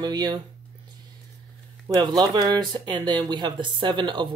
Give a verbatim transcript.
of you. We have Lovers, and then we have the Seven of